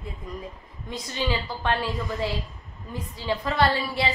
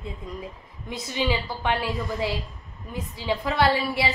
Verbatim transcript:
મિશ્રીને પપ્પાને જો બધા મિશ્રીને ફરવા લઈને ગયા